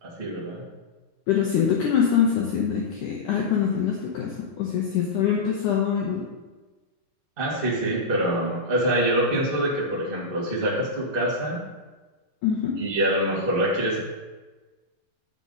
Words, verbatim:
Así, ¿verdad? Pero siento que no es tan fácil de que: "Ay, cuando tengas tu casa". O sea, sí está bien pesado el Ah, sí, sí, pero, o sea, yo lo pienso de que, por ejemplo, si sacas tu casa Ujú. y a lo mejor la quieres